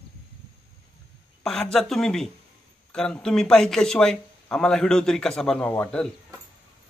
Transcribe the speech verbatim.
पाहत जा तुम्ही बी, कारण तुम्ही पाहिल्याशिवाय आम्हाला व्हिडिओ तरी कसा बनवावा वाटेल.